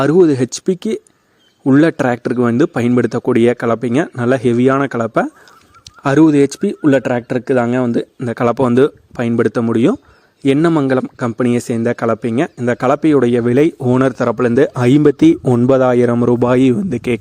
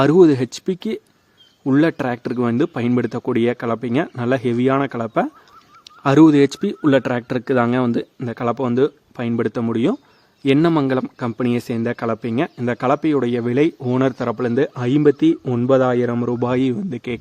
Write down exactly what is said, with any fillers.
அறுபது ஹெச்பிக்கு உள்ள டிராக்டருக்கு வந்து பயன்படுத்தக்கூடிய கலப்பைங்க. நல்ல ஹெவியான கலப்பை. அறுபது ஹெச்பி உள்ள டிராக்டருக்கு தாங்க வந்து இந்த கலப்பை வந்து பயன்படுத்த முடியும். எண்ணமங்கலம் கம்பெனியை சேர்ந்த கலப்பைங்க. இந்த கலப்பையுடைய விலை ஓனர் தரப்புலேருந்து ஐம்பத்தி ஒன்பதாயிரம் ரூபாய் வந்து கேட்க